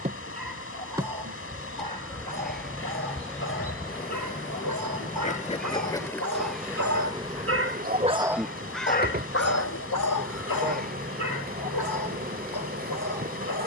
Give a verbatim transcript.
Mosquito.